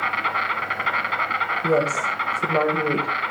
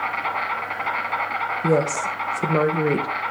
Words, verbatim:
Yes, said Marguerite.